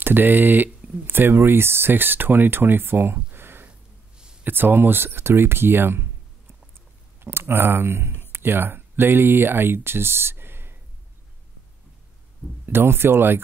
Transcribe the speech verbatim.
Today, February sixth, twenty twenty-four. It's almost three p m Um, yeah, lately I just don't feel like